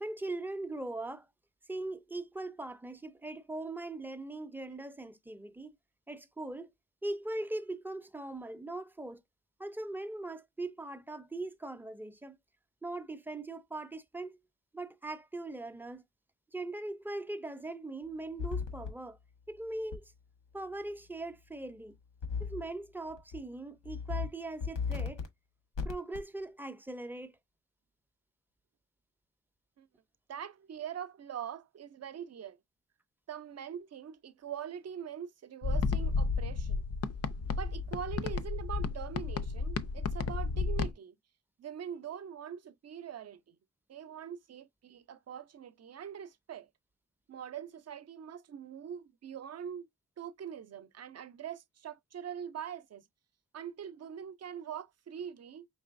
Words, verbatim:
When children grow up seeing equal partnership at home and learning gender sensitivity at school, equality becomes normal, not forced. Also, men must be part of these conversations, not defensive participants but active learners. Gender equality doesn't mean men lose power, it means power is shared fairly. If men stop seeing equality as a threat, progress will accelerate. That fear of loss is very real. Some men think equality means reversing oppression. But equality isn't about domination, it's about dignity. Women don't want superiority, they want safety, opportunity, and respect. Modern society must move beyond tokenism and address structural biases. Until women can walk freely,